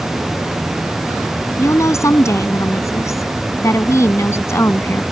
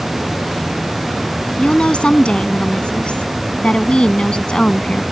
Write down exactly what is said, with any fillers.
You'll know someday, little missus, that a wean knows its own pure